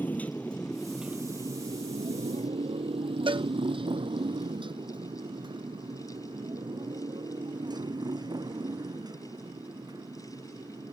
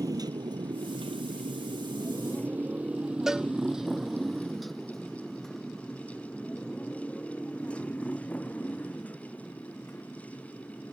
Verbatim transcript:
(no speech)